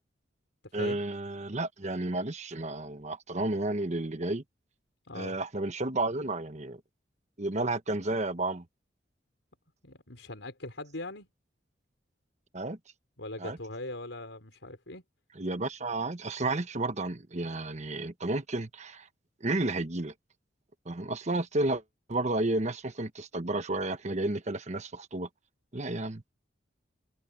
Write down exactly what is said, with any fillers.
انت فاهم؟ أه لا يعني معلش، مع, مع احترامي يعني للي جاي. اه. أه احنا بنشيل بعضنا يعني. مالها الكنزة يا ابو عم؟ يعني مش هنأكل حد يعني؟ عادي. ولا عادي جاتوهية ولا مش عارف ايه؟ يا باشا، عادي. اصل معلش برضه عم- يعني انت ممكن، مين اللي هيجي لك؟ فاهم؟ اصلا ستيل برضه اي ناس ممكن تستكبرها شويه، احنا جايين نكلف الناس في خطوبه؟ لا يا عم.